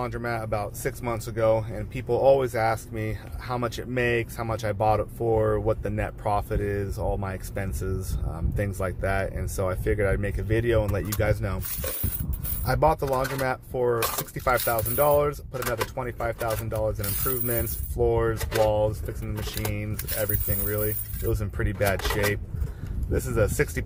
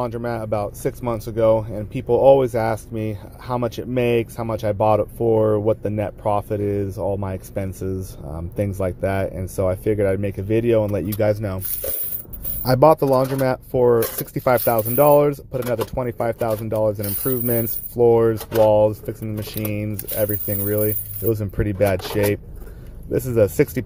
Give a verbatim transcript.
laundromat about six months ago, and people always ask me how much it makes, how much I bought it for, what the net profit is, all my expenses, um, things like that. And so I figured I'd make a video and let you guys know. I bought the laundromat for sixty-five thousand dollars, put another twenty-five thousand dollars in improvements, floors, walls, fixing the machines, everything really. It was in pretty bad shape. This is a sixty